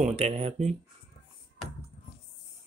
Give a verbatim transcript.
I want that happening.